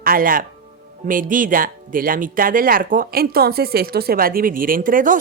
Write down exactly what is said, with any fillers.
a la medida de la mitad del arco, entonces esto se va a dividir entre dos.